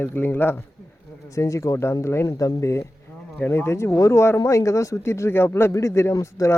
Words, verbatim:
இருக்கு இல்லைங்களா, செஞ்சிக்கோட்டை அந்த லைன் தம்பி. எனக்கு தெரிஞ்சு ஒரு வாரமாக இங்கே தான் சுற்றிட்டு இருக்காப்புல, வீடு தெரியாமல் சுற்றுறா.